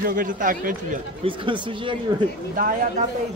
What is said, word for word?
Jogou de atacante, velho. Fiz com sujeirinho. Dá, dá pra ir.